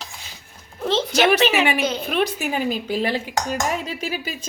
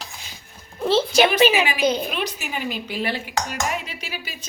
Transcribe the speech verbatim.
Fruits తినని fruits తినని మీ పిల్లలకి కూడా ఇది తినిపించు.